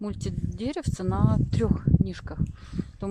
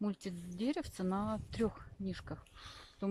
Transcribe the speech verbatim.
мультидеревце на трех нишках.